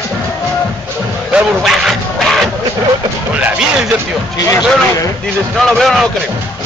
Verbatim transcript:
La vida, dice el tío. Sí, bueno, dice, si no lo veo, no lo creo.